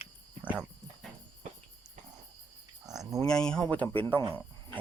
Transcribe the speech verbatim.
นะครับหนูใหญ่เฮาบ่จำเป็นต้อง